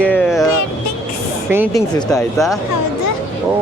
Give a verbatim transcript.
Paintings ಇಷ್ಟ ಆಯ್ತಾ?